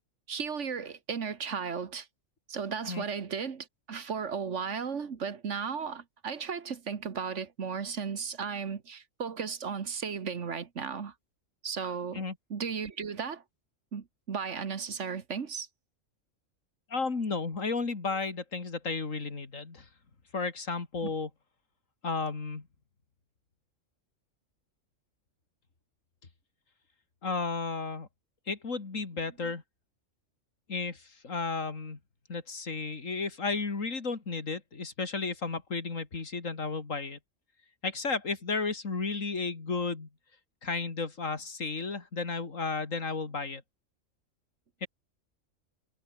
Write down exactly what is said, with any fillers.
heal your inner child. So that's right. what I did for a while. But now I try to think about it more since I'm focused on saving right now. So mm-hmm. do you do that? Buy unnecessary things? Um, no, I only buy the things that I really needed. For example, um, uh, it would be better if, um, let's say, if I really don't need it, especially if I'm upgrading my P C, then I will buy it. Except if there is really a good kind of uh, sale, then I uh, then I will buy it.